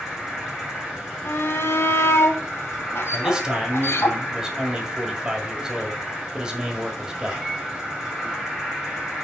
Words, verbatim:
By this time, Newton was only forty-five years old, but his main work was done.